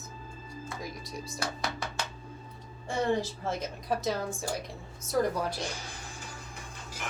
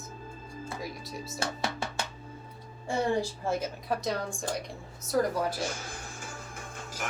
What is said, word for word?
for YouTube stuff. And I should probably get my cup down so I can sort of watch it.